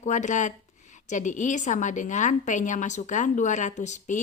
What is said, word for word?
kuadrat. Jadi I sama dengan P-nya masukkan dua ratus pi